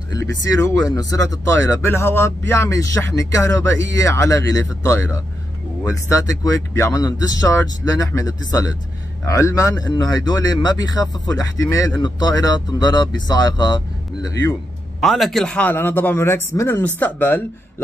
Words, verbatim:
اللي بيصير هو انه سرعة الطائرة بالهواء بيعمل شحنة كهربائية على غلاف الطائرة، والستاتيك ويك بيعمل لهم ديسشارج لنحمي الاتصالات، علما انه هيدول ما بيخففوا الاحتمال انه الطائرة تنضرب بصاعقة من الغيوم. على كل حال انا طبعا مركز من المستقبل